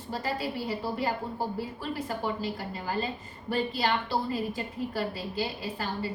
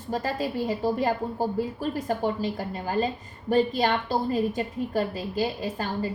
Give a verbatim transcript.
बताते भी है तो भी आप उनको बिल्कुल भी सपोर्ट नहीं करने वाले, बल्कि आप तो उन्हें रिजेक्ट ही कर देंगे, ऐसा उन्हें